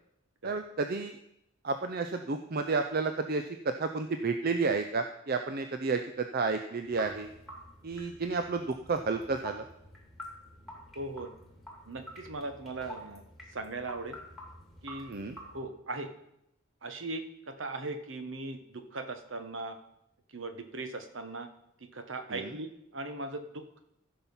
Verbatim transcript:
तर कधी आपण अशा दुःखमध्ये आपल्याला कधी अशी कथा कोणती भेटलेली आहे का, की आपण हे कधी अशी कथा ऐकलेली आहे, की जेणे आपलं दुःख हलकं झालं? हो, हो. नक्कीच मला तुम्हाला अ, सांगायला आवडेल, की हं. हो, आहे. अशी एक कथा आहे, की मी दुःखात असताना किंवा डिप्रेस असताना ती कथा हं. ऐकली आणि माझं दुःख